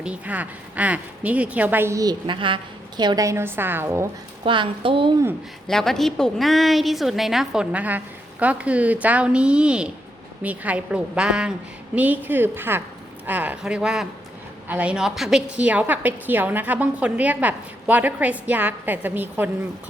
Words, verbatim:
สวัสดีค่ะอ่ะนี่คือเคลใบหยิกนะคะเคลไดโนเสาร์กวางตุ้งแล้วก็ที่ปลูกง่ายที่สุดในหน้าฝนนะคะก็คือเจ้านี้มีใครปลูกบ้างนี่คือผักอ่าเขาเรียกว่าอะไรเนาะผักเป็ดเขียวผักเป็ดเขียวนะคะบางคนเรียกแบบ watercress ยักษ์แต่จะมีคนค